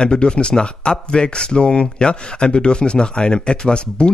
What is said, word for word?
ein Bedürfnis nach Abwechslung, ja, ein Bedürfnis nach einem etwas bunten